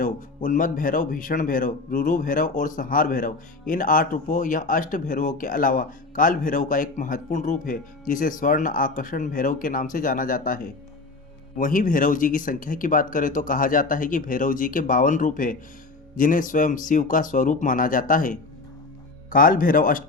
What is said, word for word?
उन्मत्त भैरव, भीषण भैरव, रुरु भैरव और संहार भैरव, इन आठ रूपों या अष्ट भैरवों के अलावा काल भैरव का एक महत्वपूर्ण रूप है जिसे स्वर्ण आकर्षण भैरव के नाम से जाना जाता है। वहीं भैरव जी की संख्या की बात करें तो कहा जाता है कि भैरव जी के बावन रूप हैं जिन्हें स्वयं शिव का स्वरूप माना जाता है। काल भैरव अष्ट